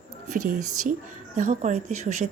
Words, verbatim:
ফিরে এসেছি। দেখো কড়াইতে সর্ষের